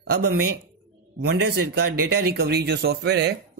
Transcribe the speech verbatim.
अब हमें वंडरसिट का डेटा रिकवरी जो सॉफ्टवेयर है